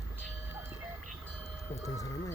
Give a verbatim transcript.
어떤 사람은